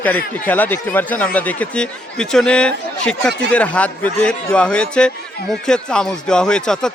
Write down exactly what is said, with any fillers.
একটি খেলা দেখতে পাচ্ছেন, আমরা দেখেছি পিছনে শিক্ষার্থীদের হাত বেঁধে দেওয়া হয়েছে, মুখে চামচ দেওয়া হয়েছে, অর্থাৎ